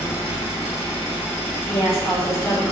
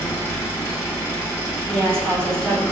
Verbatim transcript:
Yes, also some